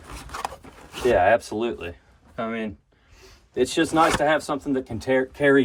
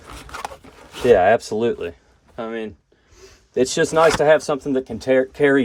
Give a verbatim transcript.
Yeah, absolutely. I mean, it's just nice to have something that can carry